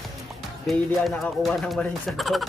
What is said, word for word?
Bailey ang nakakuha ng maling sagot.